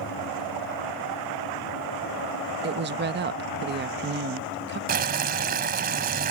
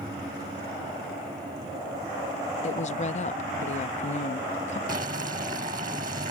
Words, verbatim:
It was read up for the afternoon.